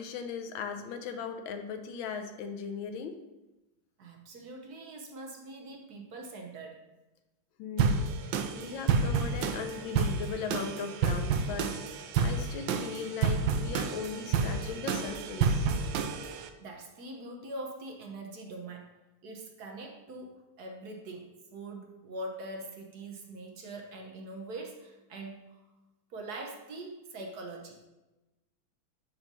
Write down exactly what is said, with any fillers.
Is as much about empathy as engineering. Absolutely, it must be the people centered. Hmm. We have covered an unbelievable amount of ground, but I still feel like we are only scratching the surface. That's the beauty of the energy domain. It's connect to everything food, water, cities, nature, and innovates and polites the psychology.